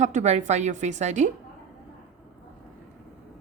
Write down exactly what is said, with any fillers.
have to verify your Face I D.